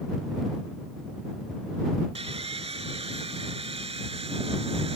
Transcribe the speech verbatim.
(no speech)